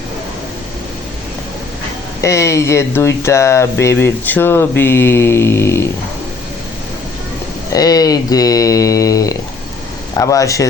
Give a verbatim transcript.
এই যে দুইটা বেবির ছবি, এই যে আবার সে